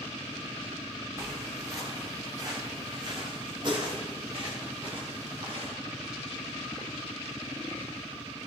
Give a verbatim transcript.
(no speech)